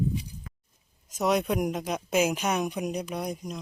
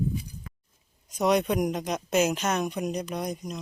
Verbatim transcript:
ซอยเพิ่นแล้วก็แปลงทางเพิ่นเรียบร้อยพี่น้อง